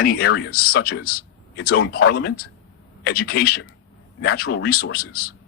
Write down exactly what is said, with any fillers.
many areas such as its own parliament, education, natural resources,